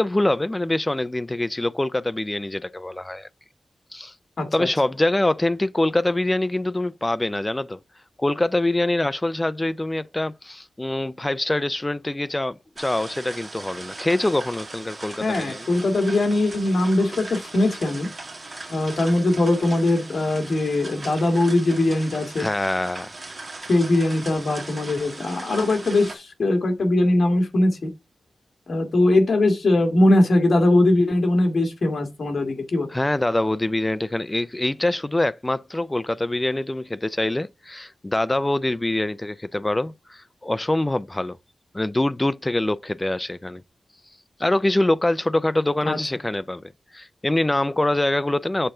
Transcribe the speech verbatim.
ভুল হবে, মানে বেশ অনেক দিন থেকেই ছিল, কলকাতা বিরিয়ানি যেটাকে বলা হয় আর কি। আচ্ছা তবে আচ্ছা। সব জায়গায় অথেন্টিক কলকাতা বিরিয়ানি কিন্তু তুমি পাবে না, জানো তো। কলকাতা বিরিয়ানির আসল স্বাদ যদি তুমি একটা ফাইভ স্টার রেস্টুরেন্টে গিয়ে চাও চাও সেটা কিন্তু হবে না। খেয়েছো কখনো ওখানকার কলকাতা হ্যাঁ, বিরিয়ানি? কলকাতা বিরিয়ানির নাম বেশ কয়েকটা শুনেছি আমি। আহ, তার মধ্যে ধরো তোমাদের আহ, যে দাদা বৌদির যে বিরিয়ানিটা আছে, হ্যাঁ, সেই বিরিয়ানিটা, বা তোমাদের আ- আরো কয়েকটা বেশ আহ, কয়েকটা বিরিয়ানির নাম আমি শুনেছি। আহ, তো এটা বেশ আহ, মনে আছে আর কি, দাদা বৌদি বিরিয়ানিটা মনে হয় বেশ ফেমাস তোমাদের ওদিকে, কি বল? হ্যাঁ, দাদা বৌদি বিরিয়ানিটা এখানে এই- এইটা শুধু একমাত্র কলকাতা বিরিয়ানি তুমি খেতে চাইলে দাদা বৌদির বিরিয়ানি থেকে খেতে পারো। অসম্ভব ভালো, মানে দূর দূর থেকে লোক খেতে আসে এখানে। আরো কিছু লোকাল ছোটখাটো দোকান আছে, আচ্ছা সেখানে পাবে। এমনি নাম করা জায়গাগুলোতে না